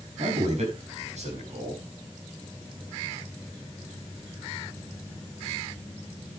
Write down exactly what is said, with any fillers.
I believe it, said Nicole.